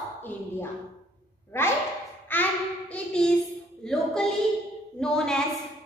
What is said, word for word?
India, right? And it is locally known as